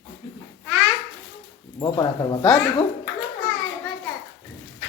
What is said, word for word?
બપોરા કરવા કા દીકુ